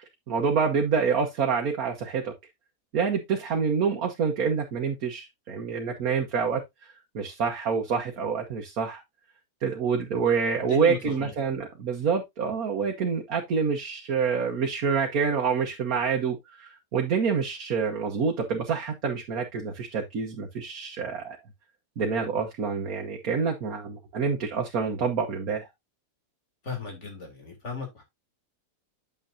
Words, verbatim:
الموضوع بقى بيبدأ يأثّر عليك وعلى صحتك، يعني بتصحى من النوم أصلًا كإنّك ما نمتش، فاهمني، إنّك نايم في أوقات مش صح وصاحي في أوقات مش صح، ت ود و دايمًا وواكل صاحي. مثلًا بالضبط آه، واكل أكل مش مش في مكانه أو مش في ميعاده، والدنيا مش مضبوطة، بتبقى صاحي حتى مش مركّز، ما فيش تركيز، ما فيش دماغ أصلًا، يعني كإنّك ما ما نمتش أصلًا ومطبّق من امبارح. فاهمك جدًا، يعني فاهمك وح